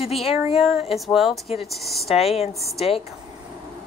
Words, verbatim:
to the area as well to get it to stay and stick.